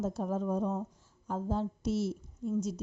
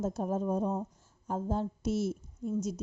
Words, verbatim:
அந்த கலர் வரும். அதுதான் டீ, இஞ்சி டீ.